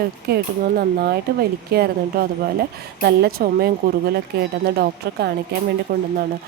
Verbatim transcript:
ഒക്കെ ആയിട്ടൊന്ന് നന്നായിട്ട് വലിക്കുകയായിരുന്നു കേട്ടോ. അതുപോലെ നല്ല ചുമയും കുറുകലൊക്കെ ആയിട്ടൊന്ന് ഡോക്ടറെ കാണിക്കാൻ വേണ്ടി കൊണ്ടുവന്നതാണ്.